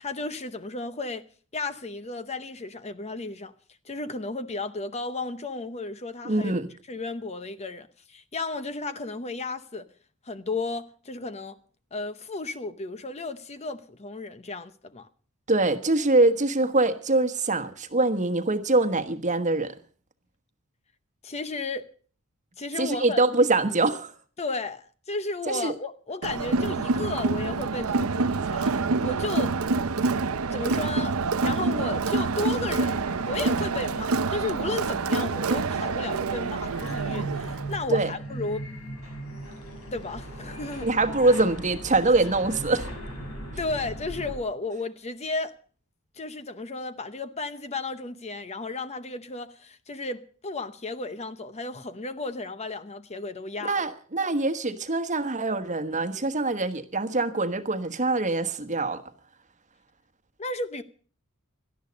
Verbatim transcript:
他就是怎么说呢，会压死一个在历史上，也不是说历史上，就是可能会比较德高望重，或者说他很有知嗯识渊博的一个人，要么就是他可能会压死很多，就是可能呃复数，比如说六七个普通人这样子的嘛。对，就是就是会就是想问你，你会救哪一边的人？其实，其实其实我很，你都不想救，对，就是我就是我我感觉就一个我也会被绑住，我就怎么说呢？然后我就多个人，我也会被骂，就是无论怎么样，我都跑不了被骂的命运。那我还对，不如，对吧？你还不如怎么的，全都给弄死。对，就是我我我直接就是怎么说呢？把这个扳机搬到中间，然后让他这个车就是不往铁轨上走，他就横着过去，然后把两条铁轨都压了。那那也许车上还有人呢，你车上的人也，然后这样滚着滚着，车上的人也死掉了。那是比